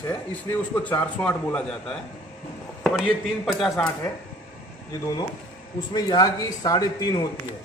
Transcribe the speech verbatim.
है, इसलिए उसको चार सौ आठ बोला जाता है। और ये तीन पचास आठ है, ये दोनों, उसमें यहाँ की साढ़े तीन होती है।